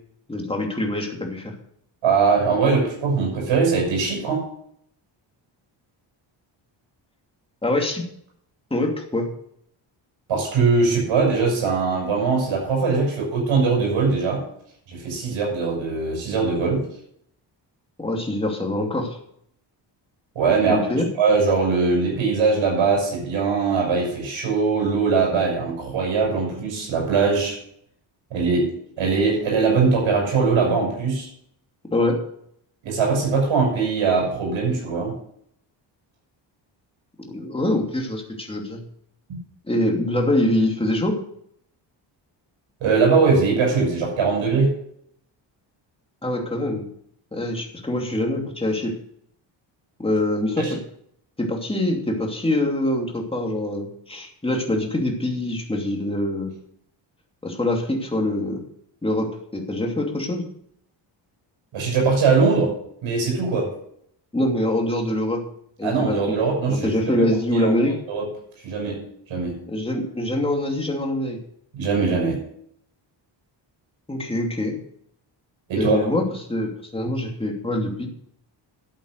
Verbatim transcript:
parmi tous les voyages que tu as pu faire? Ah, en vrai, le- je pense que mon préféré, ça a été Chypre, hein. Ah ouais, si. Ouais, pourquoi? Parce que, je sais pas, déjà, c'est un, vraiment, c'est la première fois déjà que je fais autant d'heures de vol, déjà. J'ai fait six heures d'heures de, six heures de vol. Ouais, six heures, ça va encore. Ouais, mais Ok. après, tu vois, genre, le- les paysages là-bas, c'est bien. Là-bas, il fait chaud. L'eau là-bas, elle est incroyable en plus. La plage, elle est, elle est, elle a la bonne température, l'eau là-bas en plus. Ouais. Et ça va, c'est pas trop un pays à problème, tu vois. Ouais, ok, je vois ce que tu veux dire. Et là-bas, il, il faisait chaud? Euh, là-bas, ouais, il faisait hyper chaud, il faisait genre quarante degrés. Ah ouais, quand même. Ouais, je- parce que moi, je suis jamais parti à Chypre. Euh, mais sinon, toi, t'es parti, t'es parti euh, autre part, genre. euh, Là, tu m'as dit que des pays, tu m'as dit euh, bah, soit l'Afrique, soit le, l'Europe. Et t'as déjà fait autre chose? Bah, je suis déjà parti à Londres, mais c'est tout, quoi. Non, mais en dehors de l'Europe Ah et de non, en dehors de l'Afrique. l'Europe, non, je Genre, t'as suis déjà fait jamais l'Asie ou parti en l'Amérique? Europe. Je suis jamais, jamais, Jamais, jamais en Asie, jamais en Amérique. jamais, jamais. Ok, ok. Et Et toi? moi, perso- personnellement, j'ai fait pas mal de pays.